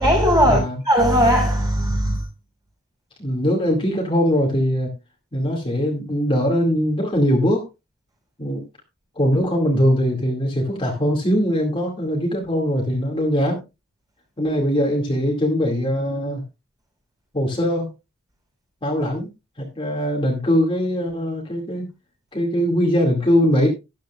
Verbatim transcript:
Đấy, đúng rồi, đúng rồi ạ. Nếu đăng ký kết hôn rồi thì, thì nó sẽ đỡ lên rất là nhiều bước. Còn nếu không bình thường thì thì nó sẽ phức tạp hơn xíu, nhưng em có đăng ký kết hôn rồi thì nó đơn giản. Cái này bây giờ em sẽ chuẩn bị uh, hồ sơ bảo lãnh hoặc uh, định cư cái, uh, cái cái cái cái visa định cư bên Mỹ.